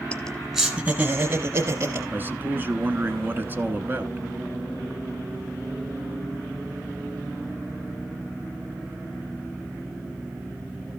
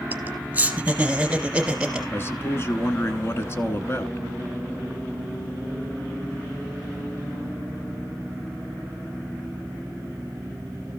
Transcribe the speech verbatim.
I suppose you're wondering what it's all about.